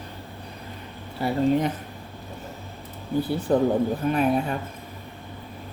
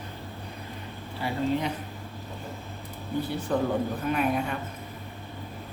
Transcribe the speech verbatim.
ถ่ายตรงนี้มีชิ้นส่วนหล่นอยู่ข้างในนะครับ